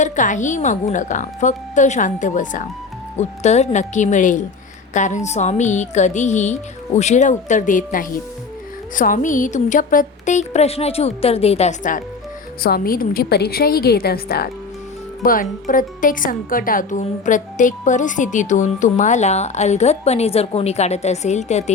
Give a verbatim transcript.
तर काहीही मागू नका, फक्त शांत बसा, उत्तर नक्की मिळेल. कारण स्वामी कधीही उशिरा उत्तर देत नाहीत. स्वामी तुमच्या प्रत्येक प्रश्नाची उत्तर देत असतात. स्वामी तुमची परीक्षाही घेत असतात. पण प्रत्येक संकटातून, प्रत्येक परिस्थितीतून तुम्हाला अलगदपणे जर कोणी काढत असेल तर ते